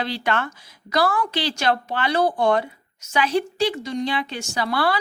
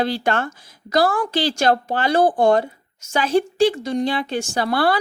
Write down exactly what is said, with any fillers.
कविता गांव के चौपालों और साहित्यिक दुनिया के समान